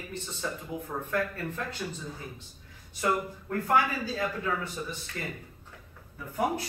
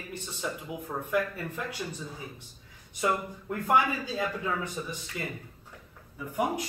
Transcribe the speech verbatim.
make me susceptible for effect, infections and things. So we find it in the epidermis of the skin. The function